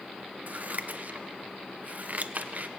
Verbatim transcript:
(no speech)